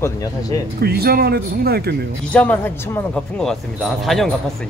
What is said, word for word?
거든요 사실. 그럼 이자만 해도 상당했겠네요. 이자만 한 이천만 원 갚은 것 같습니다. 한 사 년 갚았으니.